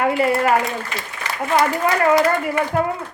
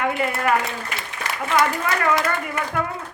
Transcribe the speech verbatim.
രാവിലെ ഏഴ് ആളുകൾക്ക്. അപ്പോൾ അതുപോലെ ഓരോ ദിവസവും